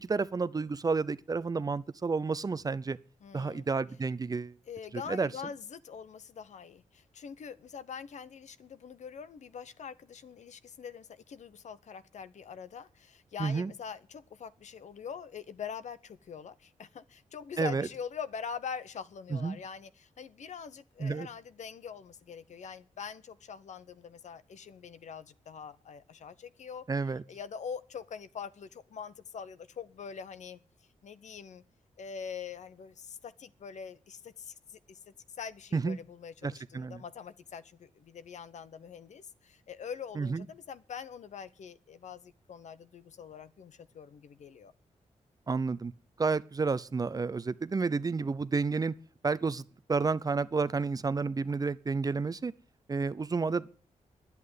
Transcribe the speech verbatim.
İki tarafın da duygusal ya da iki tarafın da mantıksal olması mı sence daha Hımm. ideal bir denge Eee, getirir? Ne galiba dersin? zıt olması daha iyi. Çünkü mesela ben kendi ilişkimde bunu görüyorum. Bir başka arkadaşımın ilişkisinde de mesela iki duygusal karakter bir arada. Hı Yani hı. mesela çok ufak bir şey oluyor, eee, beraber çöküyorlar. Çok güzel bir Evet. şey oluyor, beraber Hı hı. şahlanıyorlar. Yani, hani, birazcık, eee, Evet. herhâlde denge olması gerekiyor. Yani ben çok şahlandığımda mesela eşim beni birazcık daha, eee, aşağı çekiyor Evet. ya da o çok, hani, farklı, çok mantıksal ya da çok böyle, hani, ne diyeyim, Eee, hani, böyle statik, böyle istatistik istatistiksel bir Hı şey, hı. böyle, bulmaya Gerçekten çalıştığında, öyle. matematiksel çünkü bir de bir yandan da mühendis. E, öyle Hı hı. olunca da mesela ben onu belki, eee, bazı konularda duygusal olarak yumuşatıyorum gibi geliyor. Anladım. Gayet güzel aslında, eee, özetledin ve dediğin gibi bu dengenin belki o zıtlıklardan kaynaklı olarak, hani, insanların birbirini direkt dengelemesi, eee, uzun vadede